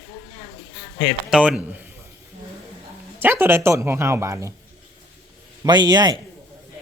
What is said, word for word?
เห็ดต้นจ้าตัวใดต้นของเฮาบาทนี่ใบเอ้ย